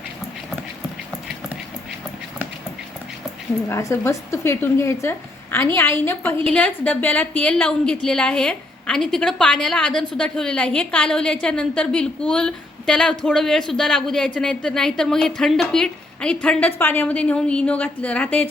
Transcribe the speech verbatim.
असं मस्त फेटून घ्यायचं. आणि आईने पहिलेच डब्याला तेल लावून घेतलेलं आहे आणि तिकडं पाण्याला आदनसुद्धा ठेवलेलं आहे. हे कालवल्याच्या नंतर बिलकुल त्याला थोडं वेळसुद्धा लागू द्यायचं नाही, तर नाहीतर मग हे थंड पीठ आणि थंडच पाण्यामध्ये नेऊन इनो घातलं राहतं.